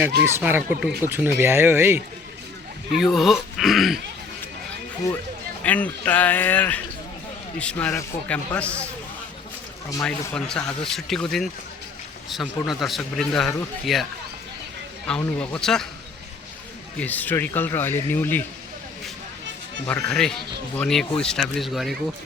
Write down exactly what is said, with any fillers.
स्मारकको टुरको छुन भ्यायो है। यो हो एन्टायर स्मारकको क्याम्पस। रमाइलोपन छ। आज छुट्टीको दिन सम्पूर्ण दर्शकवृन्दहरू यहाँ आउनुभएको छ। यो हिस्टोरिकल र अहिले न्युली भर्खरै बनिएको इस्टाब्लिस गरेको